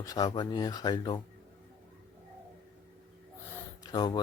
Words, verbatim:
চা পানীয়ে খাই লওঁ।